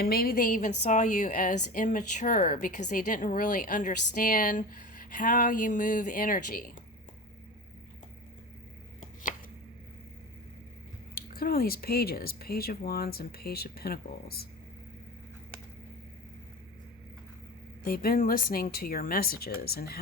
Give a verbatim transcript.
And maybe they even saw you as immature because they didn't really understand how you move energy. Look at all these pages. Page of Wands and Page of Pentacles. They've been listening to your messages and how